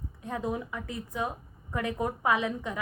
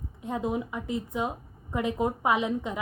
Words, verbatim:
ह्या दोन अटीचं कडेकोट पालन करा.